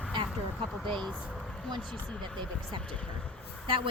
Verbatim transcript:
after a couple days once you see that they've accepted her. That way